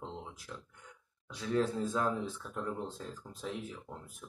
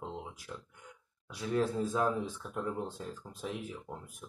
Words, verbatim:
получат. Железный занавес, который был в Советском Союзе, он все